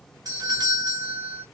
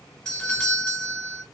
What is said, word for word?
(no speech)